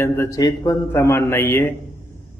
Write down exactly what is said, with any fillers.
चेतवंत सामान नाहीये,